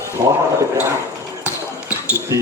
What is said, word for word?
ขอมาเป็นการ